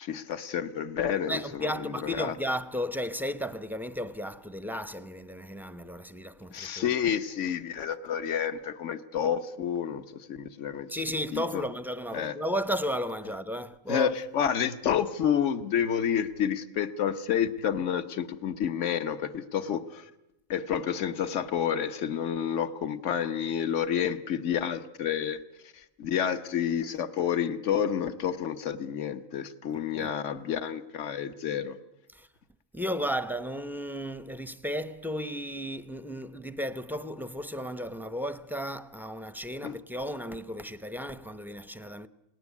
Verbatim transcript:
ci sta sempre bene. È un piatto, ma quindi è un piatto, cioè il seitan praticamente è un piatto dell'Asia, mi viene da immaginarmi, allora se mi racconti. Sì, sì, viene dall'Oriente, come il tofu, non so se invece l'hai mai Sì, sì, il tofu l'ho mangiato una volta, eh. una volta sola l'ho mangiato, eh. Eh, guarda, il tofu, devo dirti, rispetto al seitan, cento punti in meno, perché il tofu è proprio senza sapore, se non lo accompagni e lo riempi di altre di altri sapori intorno, il tofu non sa di niente, spugna bianca e zero. Io guarda, non rispetto i... n- n- ripeto, il tofu lo, forse l'ho mangiato una volta a una cena perché ho un amico vegetariano e quando viene a cena da me